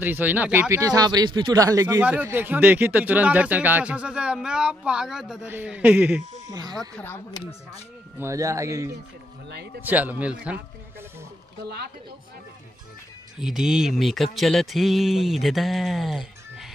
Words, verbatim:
होइन पिपिटी साँप रे पिछु डाल लेगी देखी त तुरंत झटका आके मैं आप भागा ददरे हालत खराब हो गई मजा आ गई चलो मिलथन इदी मेकअप चलत है दादा